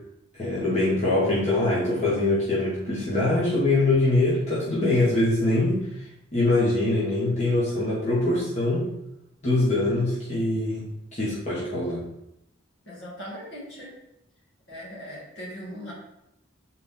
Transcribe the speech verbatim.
É, no bem próprio, então, ah, eu tô fazendo aqui a minha publicidade, tô ganhando meu dinheiro, tá tudo bem. Às vezes nem imagina e nem tem noção da proporção dos danos que, que isso pode causar. Exatamente. É, teve uma